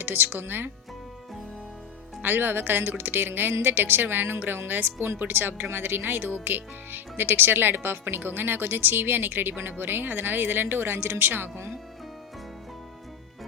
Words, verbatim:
எடுத்து வச்சுக்கோங்க. அல்வாவை கலந்து கொடுத்துட்டே இருங்க. இந்த டெக்ஸ்சர் வேணுங்கிறவங்க ஸ்பூன் போட்டு சாப்பிட்ற மாதிரினா இது ஓகே. இந்த டெக்ஸ்சரில் அடுப்பு ஆஃப் பண்ணிக்கோங்க. நான் கொஞ்சம் சீவியாக அன்றைக்கி ரெடி பண்ண போகிறேன், அதனால் இதுலேருந்து ஒரு அஞ்சு நிமிஷம் ஆகும்.